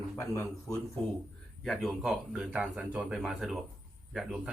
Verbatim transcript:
บ้านเมืองฟื้นฟูญาติโยมก็เดินทางสัญจรไปมาสะดวกญาติโยม